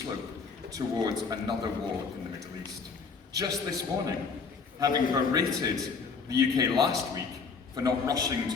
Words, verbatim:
flow towards another war in the Middle East. Just this morning, having berated the U K last week for not rushing to